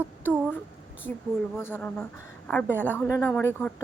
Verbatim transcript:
তোর কি বলবো জানো না, আর বেলা হলে না আমার এই ঘরটা